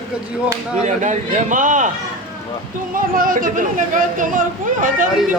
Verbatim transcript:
જીવો ના તું મારા તો બનને કહે તમારો કોઈ આધાર